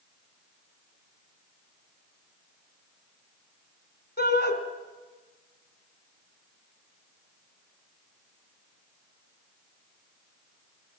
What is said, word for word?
(no speech)